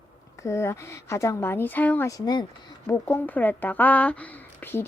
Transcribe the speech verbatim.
그 가장 많이 사용하시는 목공풀에다가 비리